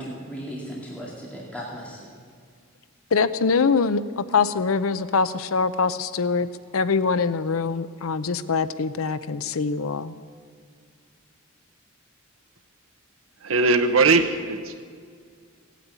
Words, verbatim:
release unto us today. God bless you. Good afternoon, Apostle Rivers, Apostle Shaw, Apostle Stewart, everyone in the room. I'm just glad to be back and see you all. Hey there, everybody. It's